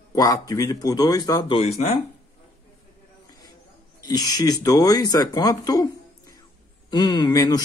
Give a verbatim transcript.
quatro dividido por dois dá dois, né? E xis dois é quanto? um menos